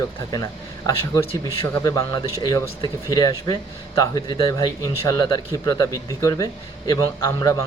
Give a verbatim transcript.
থাকে না। আশা করছি বিশ্বকাপে বাংলাদেশ এই অবস্থা থেকে ফিরে আসবে। তাহিদ হৃদয় ভাই ইনশাল্লাহ তার ক্ষিপ্রতা বৃদ্ধি করবে এবং আমরা